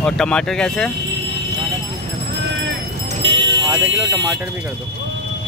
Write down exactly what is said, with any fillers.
और टमाटर कैसे है? आधा किलो टमाटर भी कर दो।